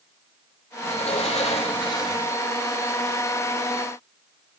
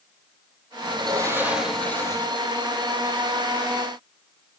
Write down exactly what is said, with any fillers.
(no speech)